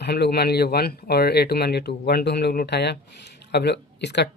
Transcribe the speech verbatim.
हम लोग मान लिए वन और ए टू मान लिए टू, वन टू हम लोग ने उठाया। अब इसका